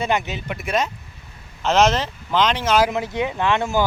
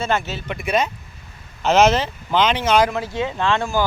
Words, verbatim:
நான் கேள்விப்பட்டுக்கிறேன். அதாவது மார்னிங் ஆறு மணிக்கு நானும்